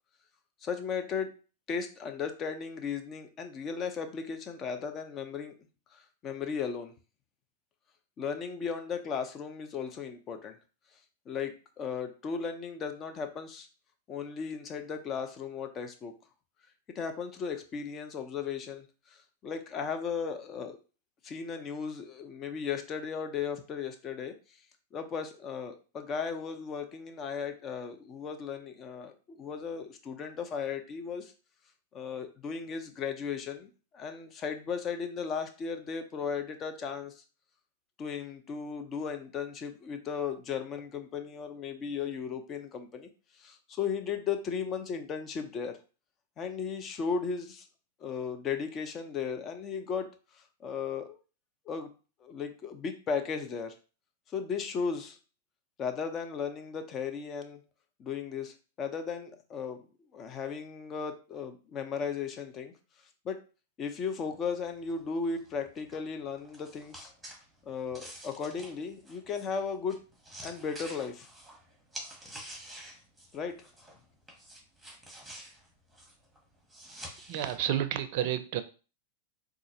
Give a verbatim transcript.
Such method test understanding, reasoning, and real life application rather than memory memory alone. Learning beyond the classroom is also important. Like uh, true learning does not happen only inside the classroom or textbook. It happens through experience, observation. Like I have a, uh, seen a news uh, maybe yesterday or day after yesterday. The pers- uh, a guy who was working in I I T, uh, who was learning, uh, who was a student of I I T, was uh, doing his graduation, and side by side in the last year they provided a chance to him to do an internship with a German company or maybe a European company. So he did the three months internship there, and he showed his uh, dedication there, and he got uh, a like a big package there. So this shows, rather than learning the theory and doing this, rather than uh, having a, a memorization thing, but if you focus and you do it practically, learn the things uh, accordingly, you can have a good and better life, right? Yeah, absolutely correct.